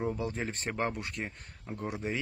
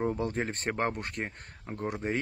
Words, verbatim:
Обалдели все бабушки города Риги.